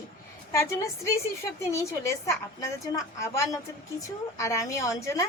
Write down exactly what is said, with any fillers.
তার জন্য স্ত্রী শিব শক্তি নিয়ে চলে এসছে আপনাদের জন্য আবার নতুন কিছু। আর আমি অঞ্জনা,